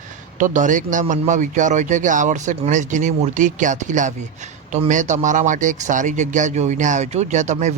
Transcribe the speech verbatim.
તો દરેકના મનમાં વિચાર હોય છે કે આ વર્ષે ગણેશજીની મૂર્તિ ક્યાંથી લાવીએ. તો મેં તમારા માટે એક સારી જગ્યા જોઈને આવ્યો છું જ્યાં તમે